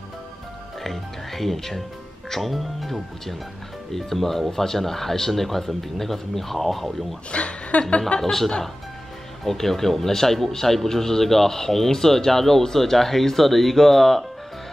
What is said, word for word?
哎，看黑眼圈，妆又不见了。哎，怎么我发现了，还是那块粉饼，那块粉饼好好用啊，怎么哪都是它。OK OK， 我们来下一步，下一步就是这个红色加肉色加黑色的一个